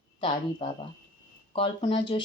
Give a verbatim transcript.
তারই বাবা। কল্পনা যোশী